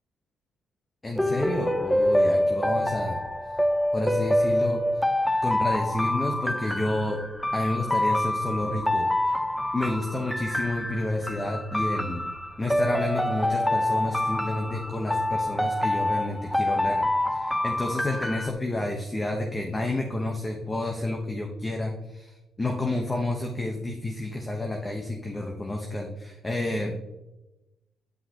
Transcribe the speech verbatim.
¿En serio? Uy, aquí vamos a, por así decirlo, contradecirnos porque yo, a mí me gustaría ser solo rico. Me gusta muchísimo mi privacidad y el no estar hablando con muchas personas, simplemente con las personas que yo realmente quiero hablar. Entonces el tener esa privacidad de que nadie me conoce, puedo hacer lo que yo quiera, no como un famoso que es difícil que salga a la calle sin que lo reconozcan. Eh,